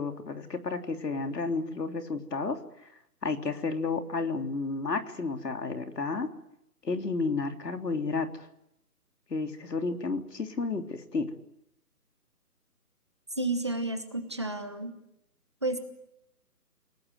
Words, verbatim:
Lo que pasa es que para que se vean realmente los resultados hay que hacerlo a lo máximo, o sea, de verdad, eliminar carbohidratos. Que dice que eso limpia muchísimo el intestino. Sí, se había escuchado. Pues